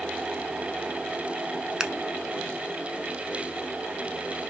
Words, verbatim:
(no speech)